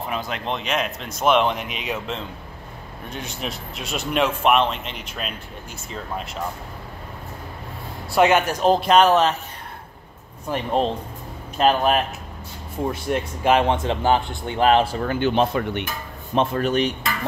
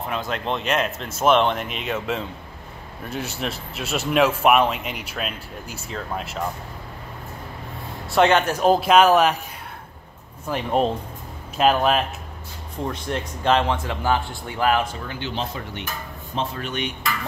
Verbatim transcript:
And I was like, well, yeah, it's been slow. And then here you go, boom. There's, there's, there's just no following any trend, at least here at my shop. So I got this old Cadillac. It's not even old. Cadillac four six. The guy wants it obnoxiously loud, so we're going to do a muffler delete. Muffler delete.